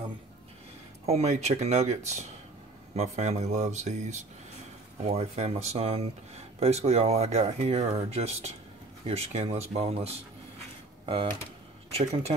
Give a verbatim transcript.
Um, homemade chicken nuggets. My family loves these. My wife and my son. Basically all I got here are just your skinless, boneless uh, chicken tenders.